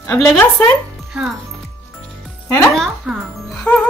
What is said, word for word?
अब लगा सन? हाँ है ना? हाँ।